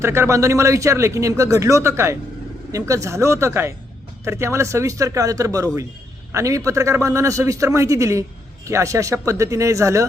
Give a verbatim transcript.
पत्रकार बांधवांनी मला विचारले की नेमकं घडलं होतं काय, नेमकं झालं होतं काय, तर ते आम्हाला सविस्तर कळलं तर बरं होईल. आणि मी पत्रकार बांधवांना सविस्तर माहिती दिली की अशा अशा पद्धतीने झालं